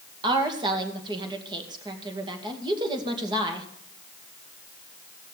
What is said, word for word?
Our selling the three hundred cakes, corrected Rebecca. You did as much as I.